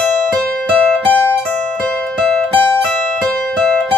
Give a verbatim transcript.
(no speech)